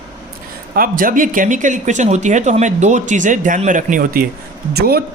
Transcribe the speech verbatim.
अब जब ये केमिकल इक्वेशन होती है तो हमें दो चीज़ें ध्यान में रखनी होती है। जो